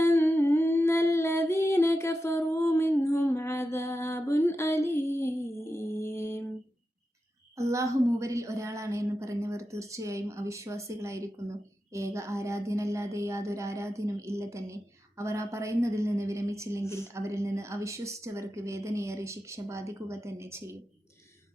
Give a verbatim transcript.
أن الذين كفروا منهم عذاب أليم. അള്ളാഹു മൂവരിൽ ഒരാളാണ് എന്ന് പറഞ്ഞവർ തീർച്ചയായും അവിശ്വാസികളായിരിക്കുന്നു. ഏക ആരാധ്യനല്ലാതെ യാതൊരു ആരാധ്യനും ഇല്ല തന്നെ. അവർ ആ പറയുന്നതിൽ നിന്ന് വിരമിച്ചില്ലെങ്കിൽ അവരിൽ നിന്ന് അവിശ്വസിച്ചവർക്ക് വേദനയേറെ ശിക്ഷ ബാധിക്കുക തന്നെ ചെയ്യും.